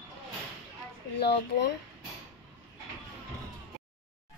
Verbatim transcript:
লবণ,